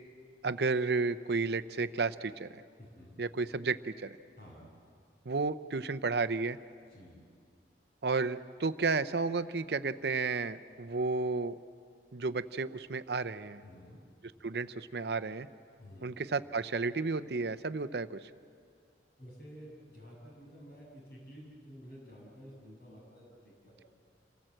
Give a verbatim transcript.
अगर कोई let's say class teacher है हुँ, हुँ। या कोई सब्जेक्ट टीचर है, हाँ, वो ट्यूशन पढ़ा रही है जी। और तो क्या ऐसा होगा कि क्या कहते हैं, वो जो बच्चे उसमें आ रहे हैं, हुँ, जो स्टूडेंट्स उसमें आ रहे हैं, हुँ। उनके साथ पार्शियलिटी भी होती है, ऐसा भी होता है कुछ? वैसे जहाँ तक मतलब मैं एथिकली भी जो मैं जानता हूँ, सुनता हूँ, आज तक देखता हूँ